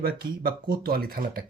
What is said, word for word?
বা কি বা কোতোয়ালি থানাটা